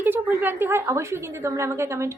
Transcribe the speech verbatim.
কিছু ভুল ভ্রান্তি হয় অবশ্যই কিন্তু তোমরা আমাকে কমেন্ট